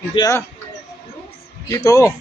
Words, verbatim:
India. Dito.